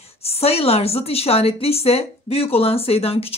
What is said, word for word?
Sayılar zıt işaretli ise büyük olan sayıdan küçük